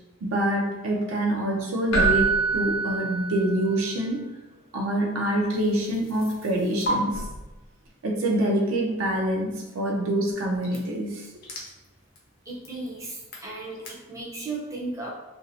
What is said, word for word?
but it can also lead to a dilution or alteration of traditions. It's a delicate balance for those communities. It is, and it makes you think. Uh,